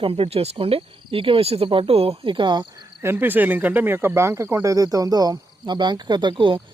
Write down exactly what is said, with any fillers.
Complete చేసుకోండి. ఈకేవైసీతో పాటు ఇక ఎన్పిసిఐ లింక్ అంటే మీ యొక్క బ్యాంక్ అకౌంట్ ఏదైతే ఉందో ఆ బ్యాంక్ ఖాతాకు